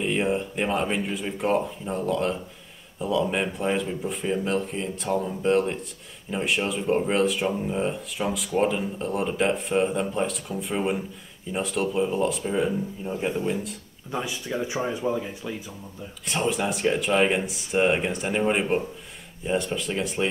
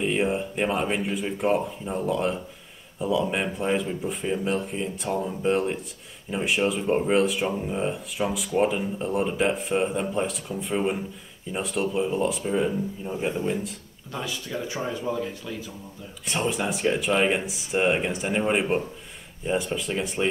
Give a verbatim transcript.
The uh, the amount of injuries we've got, you know, a lot of a lot of main players with Bruffy and Milky and Tom and Bill. It's, you know, it shows we've got a really strong uh, strong squad and a lot of depth for them players to come through and, you know, still play with a lot of spirit and, you know, get the wins. Nice to get a try as well against Leeds on Monday. It's always nice to get a try against uh, against anybody, but yeah, especially against Leeds.